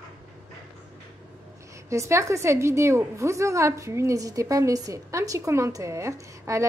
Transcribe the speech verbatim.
J'espère que cette vidéo vous aura plu. N'hésitez pas à me laisser un petit commentaire, à la